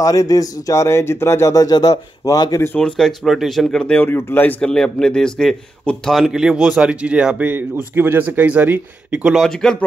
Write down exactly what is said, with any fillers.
सारे देश चाह रहे हैं जितना ज़्यादा ज़्यादा वहाँ के रिसोर्स का एक्सप्लॉयटेशन कर दें और यूटिलाइज कर लें अपने देश के उत्थान के लिए, वो सारी चीज़ें यहाँ पे, उसकी वजह से कई सारी इकोलॉजिकल